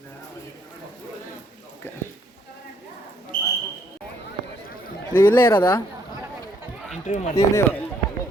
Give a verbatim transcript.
ನೀವು ಇಲ್ಲೇ ಇರೋದಾ? ನೀವು ನೀವು